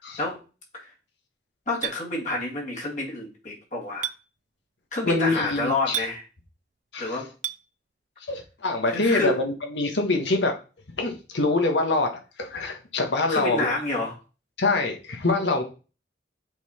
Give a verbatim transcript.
แล้ว นอกจากเครื่องบินพาณิชย์มันมีเครื่องบินอื่นอีกเปล่าวะเครื่องบิมันนทมีหารจะรอดไหมหรือว่าต่างประเทศคืออะมันมันมีเครื่องบินที่แบบ รู้เลยว่ารอดอะแต่บ้านเครื่องเราบินน้ำเนี่ยเหรอใช่บ้านเรา